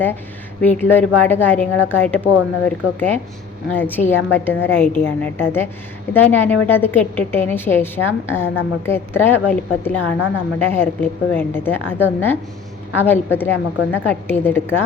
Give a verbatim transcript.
വീട്ടിൽ ഒരുപാട് കാര്യങ്ങളൊക്കെ ആയിട്ട് പോകുന്നവർക്കൊക്കെ ചെയ്യാൻ പറ്റുന്ന ഒരു ഐഡിയ ആണ് കേട്ടോ അത്. ഇതാ ഞാനിവിടെ അത് കെട്ടിട്ടതിന് ശേഷം നമുക്ക് എത്ര വലിപ്പത്തിലാണോ നമ്മുടെ ഹെയർ ക്ലിപ്പ് വേണ്ടത് അതൊന്ന് ആ വലിപ്പത്തിൽ നമുക്കൊന്ന് കട്ട് ചെയ്തെടുക്കുക.